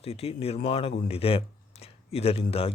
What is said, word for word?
ಸ್ಥಿತಿ ನಿರ್ಮಾಣಗೊಂಡಿದೆ. ಇದರಿಂದಾಗಿ